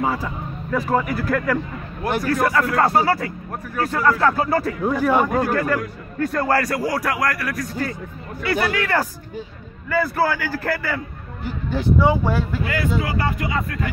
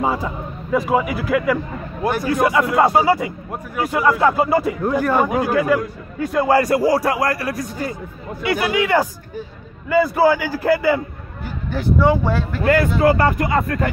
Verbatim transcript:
matter. Let's go and educate them. What's he said Africa has got nothing. He said Africa has got nothing. Let's go and educate them. He said why is it water, why is electricity? It's the leaders. Let's go and educate them. There's no way. Let's go back to Africa.